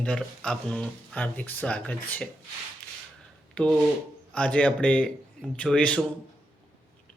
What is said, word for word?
અંદર આપનું હાર્દિક સ્વાગત છે। તો આજે આપણે જોઈશું